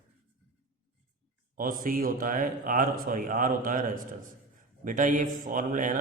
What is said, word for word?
और सी होता है आर सॉरी आर होता है रेजिस्टेंस। बेटा ये फॉर्मूला है ना